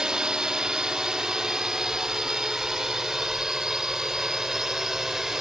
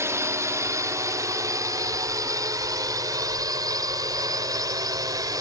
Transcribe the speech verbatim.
(no speech)